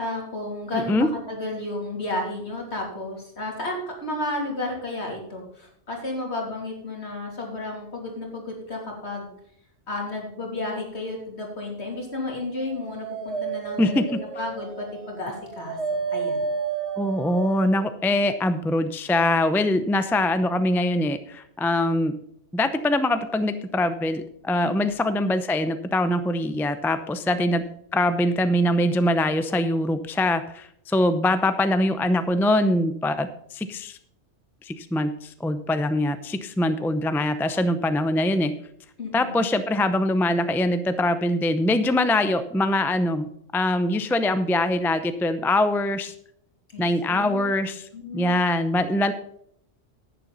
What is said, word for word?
Ah, kung gaano ba Mm. katagal yung biyahe niyo tapos, ah, saan ka mga lugar kaya ito? Kasi mababanggit mo na sobrang pagod na pagod ka kapag, ah, nagbibiyahe kayo to the point na imbes na ma-enjoy mo napupunta na lang talaga sa pagod pati pag-aasikaso, ayan. Oo, naku eh, abroad siya. Well, nasa ano kami ngayon, eh, um, dati pa naman kami 'pag nagta-travel, ah, umalis ako ng bansa, eh, nagpunta ako ng Korea. Tapos dati nag-travel kami ng medyo malayo sa Europe siya. So, bata pa lang yung anak ko nun, pa six six months old pa lang yata, six month old lang yata siya nung panahon na yun, eh. Mm. Tapos siyempre habang lumalaki yan nagta-travel din, medyo malayo, mga ano, um, usually ang biyahe lagi twelve hours, I nine see. hours, Hmm. yan. Ma la